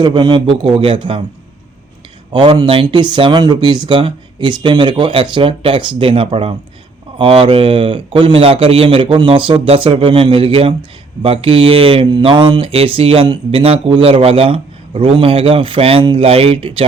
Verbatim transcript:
रुपये में बुक हो गया था और नाइन्टी सेवन रुपीज़ का इस पे मेरे को एक्स्ट्रा टैक्स देना पड़ा और कुल मिलाकर ये मेरे को नौ सौ दस रुपये में मिल गया। बाकी ये नॉन एसी या बिना कूलर वाला रूम हैगा, फ़ैन, लाइट,